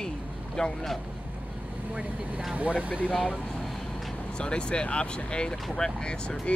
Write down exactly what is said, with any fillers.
Don't know. More than fifty dollars. More than fifty dollars? So they said option A, the correct answer is